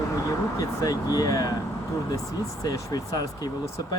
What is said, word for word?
Мої руки це є Tour de Suisse, це є швейцарський велосипед.